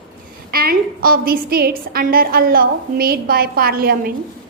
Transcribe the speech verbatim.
and of the states under a law made by Parliament.